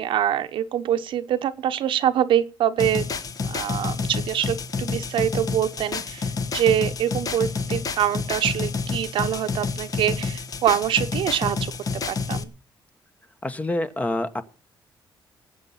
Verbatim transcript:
আর এরকম পরিস্থিতিতে থাকাটা আসলে স্বাভাবিক। তবে আ যদি আসলে একটু বিস্তারিত বলতেন যে এরকম পরিস্থিতির কারণটা আসলে কি? তাহলে হয়তো আপনাকে পরামর্শ দিয়ে সাহায্য করতে পারতাম। আসলে আ আপ